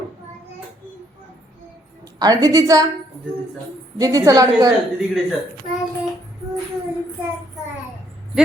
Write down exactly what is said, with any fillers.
आणि दीदीचा दीदीचा लाडका दीदीकडे चल